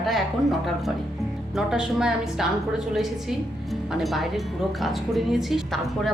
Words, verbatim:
এখন নটার ঘরে নটার সময় আমি স্নান করে চলে এসেছি, মানে বাইরের পুরো কাজ করে নিয়েছি। তারপরে